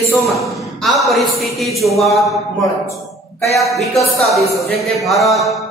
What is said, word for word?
દેશોમાં આ પરિસ્થિતિ જોવા મળે છે. કયા વિકસતા દેશો જેમ કે ભારત,